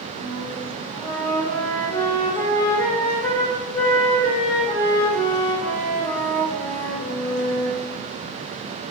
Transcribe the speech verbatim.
(no speech)